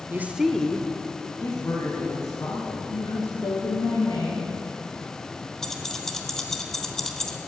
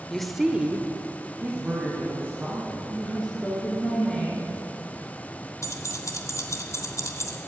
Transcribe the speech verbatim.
You see, these burgers are solid. You can still do homemade.